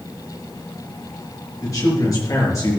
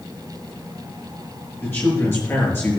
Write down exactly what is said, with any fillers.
The children's parents either